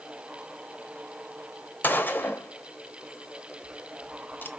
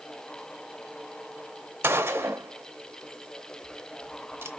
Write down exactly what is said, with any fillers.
(no speech)